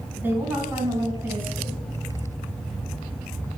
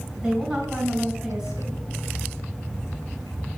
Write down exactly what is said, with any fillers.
They will not find the location.